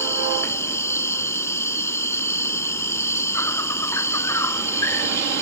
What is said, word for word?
(no speech)